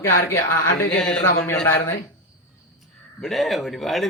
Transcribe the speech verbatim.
ഇവിടെ ഒരുപാട്